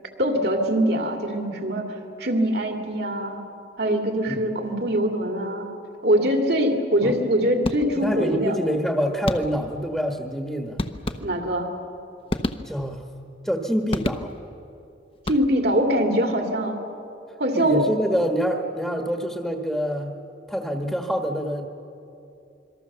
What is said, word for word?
都比较经典啊，就是那什么致命 I D 啊，还有一个就是恐怖游轮啊。我觉得最，我觉得我觉得最出那个你估计没看过，看过你脑子都快要神经病的。哪个？叫叫禁闭岛。禁闭岛，我感觉好像好像也是那个尼尔尼尔多，就是那个泰坦尼克号的那个